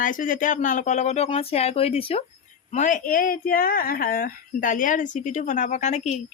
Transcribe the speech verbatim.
বনাইছোঁ যেতিয়া আপোনালোকৰ লগতো অকণমান শ্বেয়াৰ কৰি দিছোঁ। মই এই এতিয়া ডালিয়া ৰেচিপিটো বনাবৰ কাৰণে কি